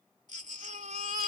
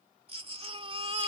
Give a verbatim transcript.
(no speech)